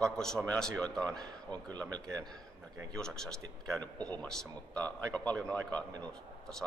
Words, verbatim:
Kaakkois-Suomen asioita on, on kyllä melkein, melkein kiusaksi asti käynyt puhumassa, mutta aika paljon on aikaa minusta